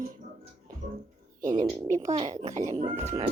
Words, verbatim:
Benim bir kalemim var.